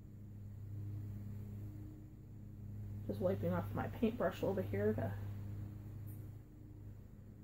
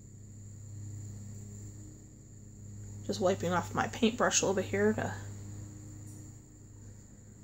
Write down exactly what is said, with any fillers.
Just wiping off my paintbrush a little bit here to